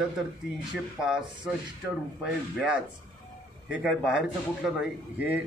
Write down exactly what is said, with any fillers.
तर तीनशे पासष्ट रुपये व्याज हे काही बाहेरचं कुठलं नाही, हे